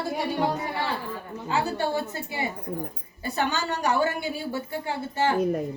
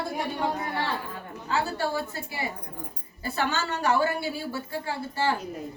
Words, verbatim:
ಆಗುತ್ತಾ ಓದ್ಸಕ್ಕೆ ಸಮಾನವಾಗಿ ಅವ್ರಂಗೆ ನೀವು ಬದುಕಕ್ಕಾಗುತ್ತಾ? ಇಲ್ಲ.